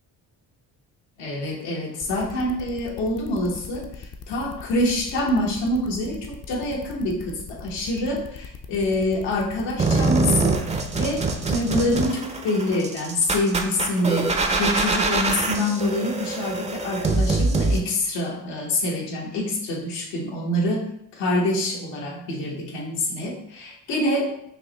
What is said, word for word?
Evet, evet. Zaten, eee, oldum olası ta kreşten başlamak üzere çok cana yakın bir kızdı. Aşırı, eee, arkadaş canlısı ve duygularını çok belli eden, sevgisini ve çocuk olmasından dolayı dışarıdaki arkadaşlarını da ekstra, eee, sevecen, ekstra düşkün, onları kardeş olarak bilirdi kendisine hep. Gene